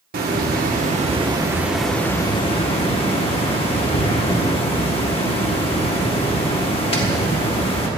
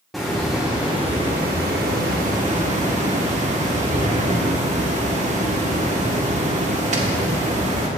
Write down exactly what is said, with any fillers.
(no speech)